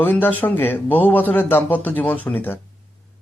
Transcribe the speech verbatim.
রবীন্দ্রার সঙ্গে বহু বছরের দাম্পত্য জীবন সুনিতার।